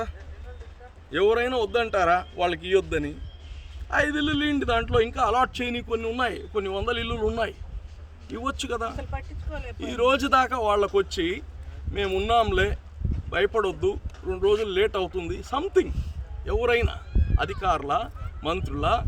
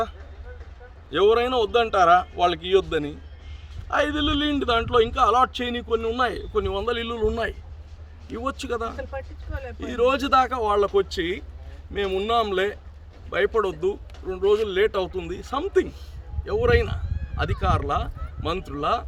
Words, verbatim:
ఎవరైనా వద్దంటారా వాళ్ళకి ఇవ్వద్దని? ఐదు ఇల్లులు ఇంటి దాంట్లో ఇంకా అలాట్ చేయని కొన్ని ఉన్నాయి, కొన్ని వందల ఇల్లులు ఉన్నాయి, ఇవ్వచ్చు కదా. ఈ రోజు దాకా వాళ్ళకు వచ్చి మేము ఉన్నాంలే, భయపడొద్దు, రెండు రోజులు లేట్ అవుతుంది సంథింగ్, ఎవరైనా అధికారుల మంత్రుల